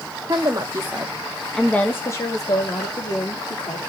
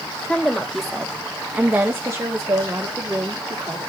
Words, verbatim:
Come them up, he said. And then, as Fisher was going out of the room, he called